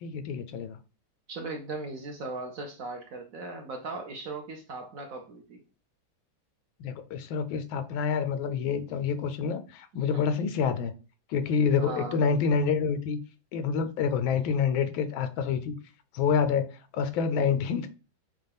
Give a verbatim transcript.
ठीक है ठीक है, चलेगा। चलो एकदम इजी सवाल से स्टार्ट करते हैं। बताओ इसरो की स्थापना कब हुई थी? देखो, इसरो की स्थापना यार, मतलब ये तो ये क्वेश्चन ना मुझे बड़ा सही से याद है। क्योंकि देखो, एक तो हाँ। नाइनटीन हंड्रेड में हुई थी। एक मतलब देखो नाइनटीन हंड्रेड के आसपास हुई थी, वो याद है। और उसके बाद नाइनटीन